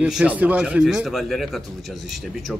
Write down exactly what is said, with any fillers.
İnşallah festival canım, festivallere katılacağız işte birçok